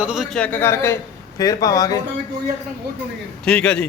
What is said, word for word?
ਦੁੱਧ ਚੈੱਕ ਕਰਕੇ ਫੇਰ ਪਾਵਾਂਗੇ। ਠੀਕ ਹੈ ਜੀ।